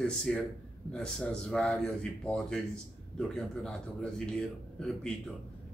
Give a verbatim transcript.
acontecer nessas várias hipóteses do Campeonato Brasileiro, repito,